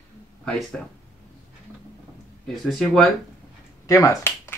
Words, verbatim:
Ahí está. Eso es igual. ¿Qué más?